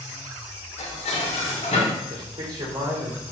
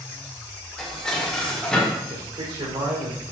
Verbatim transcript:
Just fix your mind and